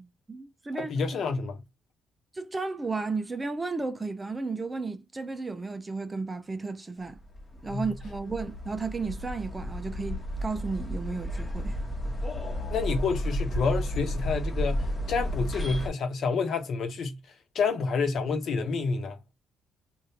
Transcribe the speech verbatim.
随便它比较擅长什么？就占卜啊，你随便问都可以。比方说，你就问你这辈子有没有机会跟巴菲特吃饭，然后你这么问，然后他给你算一卦，然后就可以告诉你有没有机会。那你过去是主要是学习他的这个占卜技术，看想想问他怎么去占卜，还是想问自己的命运呢？